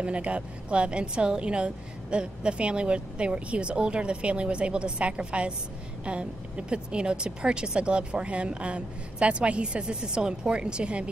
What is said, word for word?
in a glove until, you know, the the family were they were he was older. The family was able to sacrifice, um, to put, you know, to purchase a glove for him. Um, so that's why he says this is so important to him.